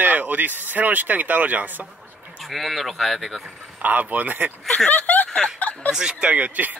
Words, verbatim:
어디 새로운 식당이 따라오지 않았어? 중문으로 가야 되거든. 아 뭐네. 무슨 식당이었지?